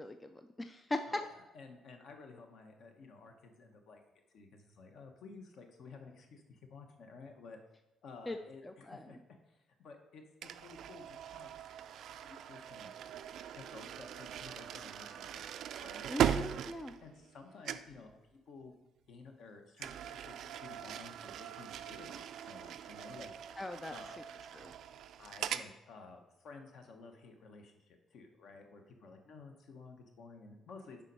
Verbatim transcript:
Really good one. and and I really hope my uh, you know our kids end up liking it too, because it's like, oh please, like, so we have an excuse to keep watching it, right? But uh, it's it, so fun. But it's, it's really cool. And sometimes, you know, people gain or oh, that's super true. I think uh, Friends has a love-hate relationship too, right? Where people are like, no, it's too long, it's boring, and mostly it's